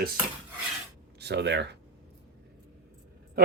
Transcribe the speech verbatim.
So there.